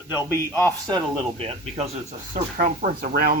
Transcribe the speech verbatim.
they'll be offset a little bit because it's a circumference around